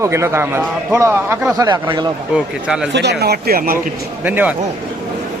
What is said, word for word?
गेलो का आम्हाला थोडा अकरा साडे अकरा गेलो. ओके चालेल, धन्यवाद. वाटते मार्केट. धन्यवाद.